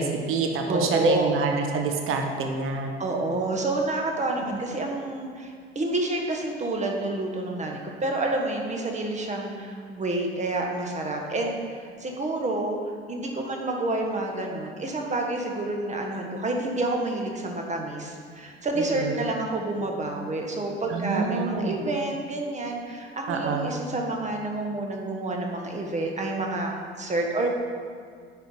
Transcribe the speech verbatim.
Recipe tapos siya na yung Oo. bahala sa diskarte niya. Oo. So, nakakatuwa naman kasi ang hindi siya yung kasing tulad ng luto ng nanay ko, pero alam mo yun, may sarili siyang way kaya masarap and siguro hindi ko man magawa yung mga gano'n, isang bagay siguro yung naanuhan ko kahit hindi ako mahilig sa matamis, sa dessert na lang Mm. ako bumabawi. So, pagka may mga Ah. event, ganyan, ako yung isa Oo. sa mga nangungunang gumawa ng mga event ay mga dessert or